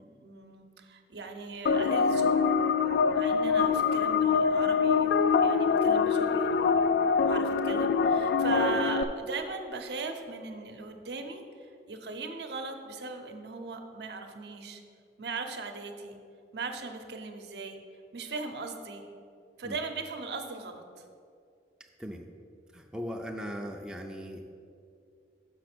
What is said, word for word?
إمم، يعني قليل الذوق، مع إن أنا في الكلام بالعربي يعني باتكلم بذوق يعني وباعرف أتكلم، فدايمًا باخاف من إن اللي قدّامي يقيّمني غلط بسبب إن هو ما يعرفنيش، ما يعرفش عاداتي، ما يعرفش أنا باتكلم إزاي، مش فاهم قصدي، إمم. فدايمًا بيفهم القصد الغلط. تمام. هو أنا يعني